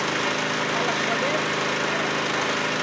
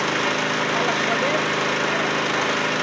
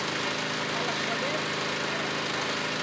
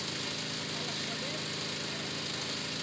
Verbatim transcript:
Malas banget.